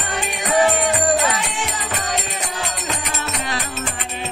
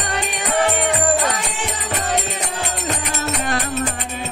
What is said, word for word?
(no speech)